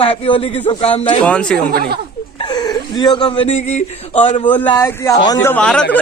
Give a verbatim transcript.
Happy Holi की शुभकामनाएं। कौन सी कंपनी? जियो कंपनी की। और बोल रहा है कि आप तो भारत